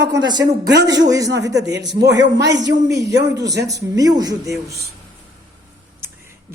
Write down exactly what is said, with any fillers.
acontecendo um grande juízo na vida deles. Morreu mais de um milhão e duzentos mil judeus.